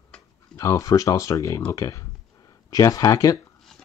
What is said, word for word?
Oh, first All-Star game. Okay. Jeff Hackett.